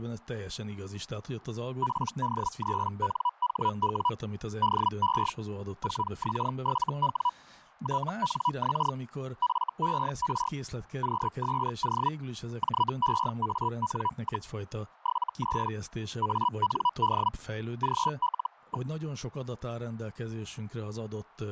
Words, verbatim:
ez teljesen igaz is. Tehát, hogy ott az algoritmus nem vesz figyelembe olyan dolgokat, amit az emberi döntéshozó adott esetben figyelembe vett volna. De a másik irány az, amikor olyan eszközkészlet került a kezünkbe, és ez végül is ezeknek a döntéstámogató rendszereknek egyfajta kiterjesztése, vagy, vagy tovább fejlődése, hogy nagyon sok adat áll rendelkezésünkre az adott